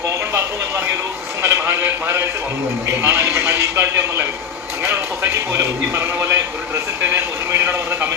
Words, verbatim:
Common bathroom എന്ന് പറഞ്ഞൊരു system തന്നെ മഹാരാജ്യത്ത് വന്നു. ആണാലും പെണ്ണാലും ഈക്വാലിറ്റി എന്നുള്ള അങ്ങനെയുള്ള സൊസൈറ്റി പോലും ഈ പറഞ്ഞ പോലെ ഒരു ഡ്രസ്സിൽ തന്നെ സോഷ്യൽ മീഡിയയുടെ പറഞ്ഞ